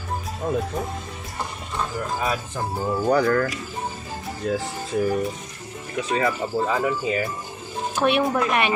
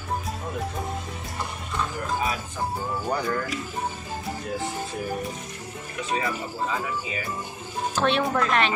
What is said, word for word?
So let's go. We'll add some more water just to, because we have a bulanon here. O yung bulanon.